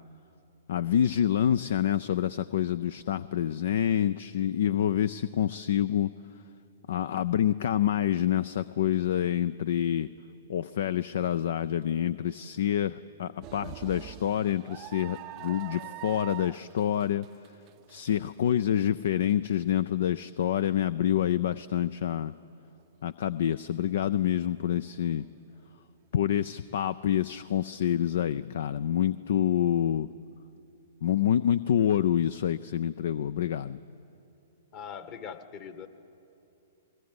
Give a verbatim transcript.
a vigilância, né, sobre essa coisa do estar presente, e vou ver se consigo a, a brincar mais nessa coisa entre Ofélia e Sherazade ali, entre ser a, a parte da história, entre ser de fora da história, ser coisas diferentes dentro da história. Me abriu aí bastante a, a cabeça. Obrigado mesmo por esse, por esse papo e esses conselhos aí, cara. Muito... Muito, muito ouro isso aí que você me entregou. Obrigado. Ah, obrigado, querida.